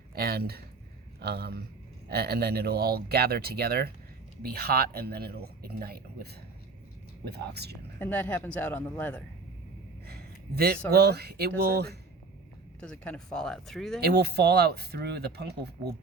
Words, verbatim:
and um, and then it'll all gather together, be hot, and then it'll ignite with with oxygen. And that happens out on the leather. The, well, it Does will. It, does it kind of fall out through there? It will fall out through. The punk will, will